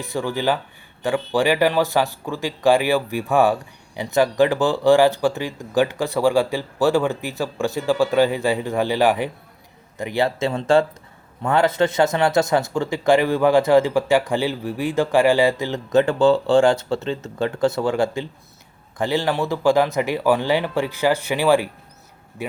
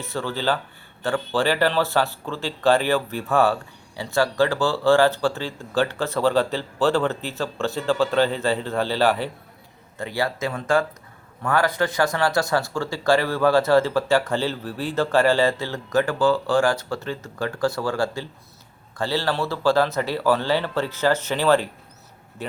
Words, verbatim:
सरोजीला. तर पर्यटन व सांस्कृतिक कार्य विभाग यांचा गट ब अराजपत्रित गट क संवर्गातील पदभरतीचं प्रसिद्ध पत्र हे जाहीर झालेलं आहे. तर यात ते म्हणतात, महाराष्ट्र शासनाच्या सांस्कृतिक कार्य विभागाच्या अधिपत्याखालील विविध कार्यालयातील गट ब अराजपत्रित गट क संवर्गातील खालील नमूद पदांसाठी ऑनलाईन परीक्षा शनिवारी